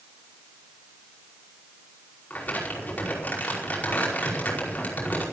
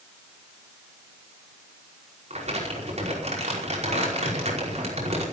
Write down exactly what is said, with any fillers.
(no speech)